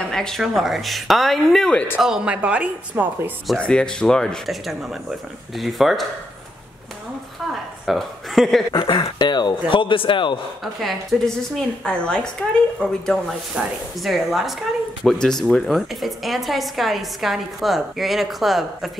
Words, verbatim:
I'm extra large. I knew it! Oh, my body? Small, please. Sorry. What's the extra large? I thought you were talking about my boyfriend. Did you fart? No, it's hot. Oh. L. Hold this L. Okay. So does this mean I like Scotty or we don't like Scotty? Is there a lot of Scotty? What does, what, what? If it's anti-Scotty, Scotty club, you're in a club of people